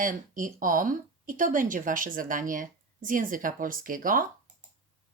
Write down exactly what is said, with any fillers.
em i om i to będzie Wasze zadanie z języka polskiego.